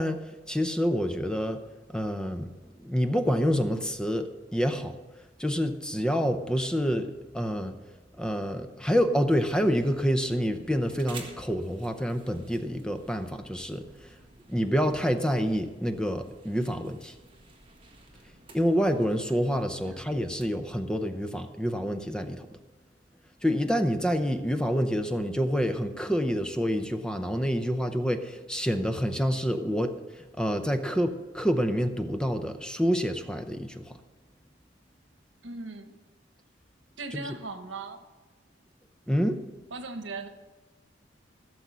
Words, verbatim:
其实我觉得，呃，你不管用什么词也好，就是只要不是呃呃，还有哦对，还有一个可以使你变得非常口头化、非常本地的一个办法，就是你不要太在意那个语法问题，因为外国人说话的时候，他也是有很多的语法语法问题在里头的。就一旦你在意语法问题的时候，你就会很刻意的说一句话，然后那一句话就会显得很像是我呃在课课本里面读到的书写出来的一句话。嗯，这真好吗？嗯，我怎么觉得